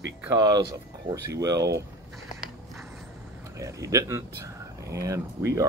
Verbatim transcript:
because of course he will. And he didn't. And we are